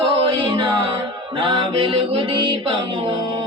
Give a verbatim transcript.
పోయినా నా వెలుగు దీపము